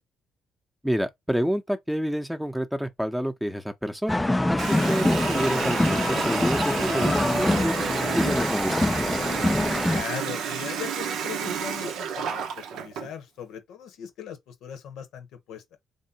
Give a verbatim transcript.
Mira, pregunta qué evidencia concreta respalda lo que dice esa persona. Así puedes distinguir entre argumentos sólidos y opiniones que solo se explican en conversaciones. Claro, y a veces creo que ayuda mucho como contextualizar, sobre todo si es que las posturas son bastante opuestas.